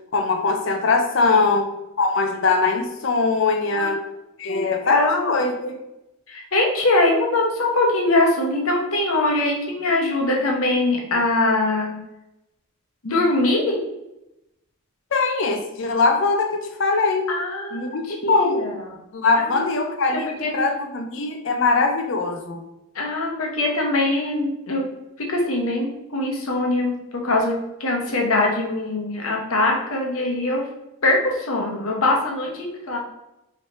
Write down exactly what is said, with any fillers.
como a concentração, como ajudar na insônia, é, várias coisas. Gente, aí mudando só um pouquinho de assunto, então tem óleo aí que me ajuda também a dormir? Tem esse de lavanda que te falei. Ah, Muito bom. mentira. Lavanda e É eucalipto porque, para dormir é maravilhoso. ah, porque também eu fico assim, né, com insônia, por causa que a ansiedade me ataca, e aí eu perco o sono. Eu passo a noite em claro.